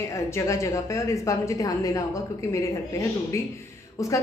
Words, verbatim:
जगह जगह पे। और इस बार मुझे ध्यान देना होगा क्योंकि मेरे घर पे है रूडी, उसका